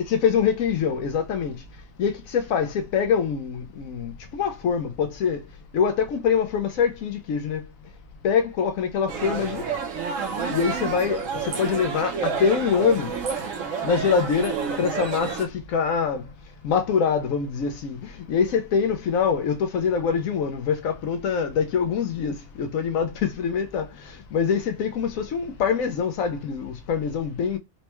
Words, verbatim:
Você fez um requeijão, exatamente. E aí o que, que você faz? Você pega um, um, tipo uma forma, pode ser... Eu até comprei uma forma certinha de queijo, né? Pega, coloca naquela forma ali, e aí você vai, você pode levar até um ano na geladeira para essa massa ficar maturada, vamos dizer assim. E aí você tem no final, eu tô fazendo agora de um ano, vai ficar pronta daqui a alguns dias. Eu tô animado para experimentar. Mas aí você tem como se fosse um parmesão, sabe? Os parmesão bem